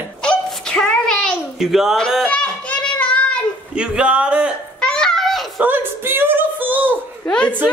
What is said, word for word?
It's curving. You got I it? Can't get it on. You got it? I got it. It looks beautiful. Good. It's a